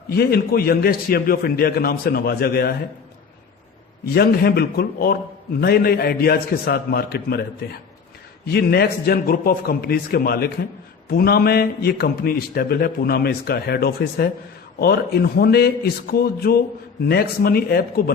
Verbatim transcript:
ये इनको youngest CMD of India के नाम से नवाजा गया है। यंग हैं बिल्कुल और नए नए आइडियाज के साथ मार्केट में रहते हैं। ये next gen group of companies के मालिक हैं। पूना में ये कंपनी स्टेबल है, पूना में इसका हेड ऑफिस है और इन्होंने इसको जो नेक्स्ट मनी ऐप को